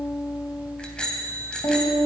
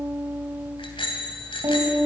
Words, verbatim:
(no speech)